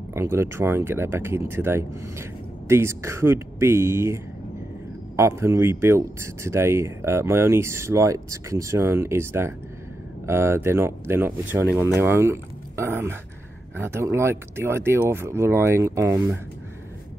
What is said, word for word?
I'm going to try and get that back in today. These could be up and rebuilt today. Uh, my only slight concern is that uh, they're not they're not returning on their own, um, and I don't like the idea of relying on